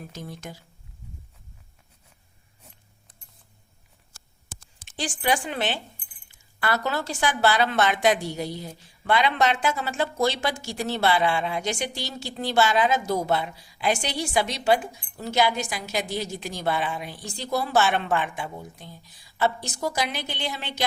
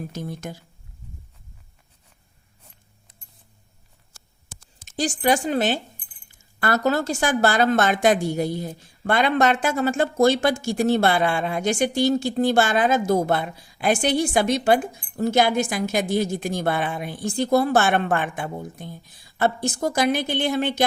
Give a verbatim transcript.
Centimetre. इस प्रश्न में आंकड़ों के साथ बारंबारता दी गई है। बारंबारता का मतलब कोई पद कितनी बार आ रहा है, जैसे तीन कितनी बार आ रहा है, दो बार। ऐसे ही सभी पद उनके आगे संख्या दी है जितनी बार आ रहे हैं, इसी को हम बारंबारता बोलते हैं। अब इसको करने के लिए हमें क्या